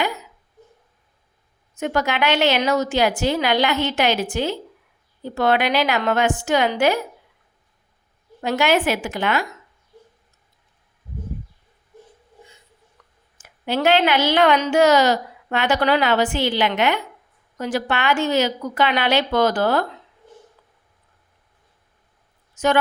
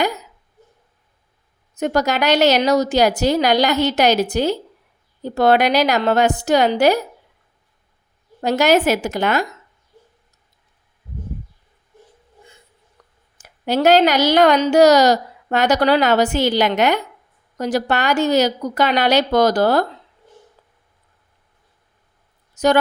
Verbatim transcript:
So இப்போ கடாயில் எண்ணெய் ஊற்றியாச்சு, நல்லா ஹீட் ஆகிடுச்சு. இப்போ உடனே நம்ம ஃபஸ்ட்டு வந்து வெங்காயம் சேர்த்துக்கலாம். வெங்காயம் நல்லா வந்து வதக்கணும்னு அவசியம் இல்லைங்க, கொஞ்சம் பாதி குக்கானாலே போதும்.